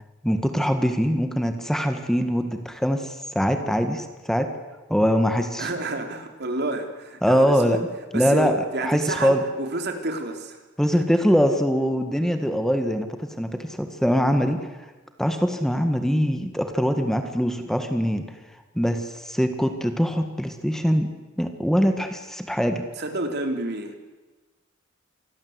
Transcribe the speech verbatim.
من كتر حبي فيه ممكن اتسحل فيه لمدة خمس ساعات عادي، ست ساعات، هو ما احسش. والله. يا نهار اه اسود. لا لا بس لا يعني احسش تتسحل خالص. وفلوسك تخلص. فلوسك تخلص والدنيا تبقى بايظه. يعني فتره سنه، فاكر فتره الثانويه العامه دي؟ كنت تعرفش فتره الثانويه العامه دي اكتر وقت بيبقى معاك فلوس ما تعرفش منين، بس كنت تقعد بلاي ستيشن ولا تحس بحاجه. تصدق وتؤمن بمين؟